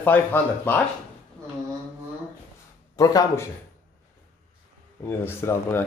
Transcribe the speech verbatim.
pięćset. Masz? Mhm. Prokamuj się. Nie wiem, z którą